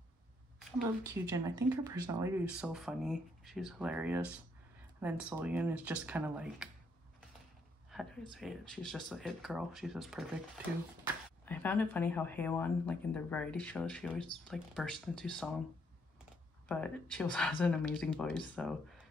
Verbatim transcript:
I love Kyujin. I think her personality is so funny. She's hilarious. And then Soyeon is just kind of like, how do I say it? She's just a it girl. She's just perfect too. I found it funny how Haewon, like in their variety shows, she always like bursts into song. But she also has an amazing voice, so